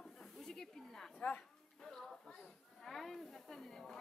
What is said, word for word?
무지개 빛나. 자. 아유, 갖다 주네.